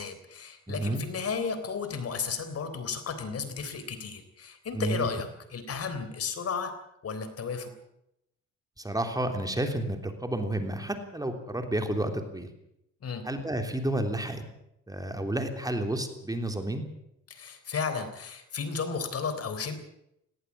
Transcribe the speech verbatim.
الأحزاب، لكن في اهم. النهاية قوة المؤسسات برضه وثقة الناس بتفرق كتير. أنت إيه إمم. رأيك، الأهم السرعة والّا التوافق؟ بصراحة أنا شايف إن الرقابة مهمة حتى لو القرار بياخد وقت طويل. هل إمم. بقى في دول لحقت آه، أو لقت حل وسط بين نظامين؟ فعلًا في نظام مختلط أو شبه